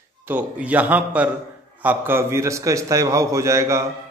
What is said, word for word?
तो यहाँ पर आपका वीरस का स्थायी भाव हो जाएगा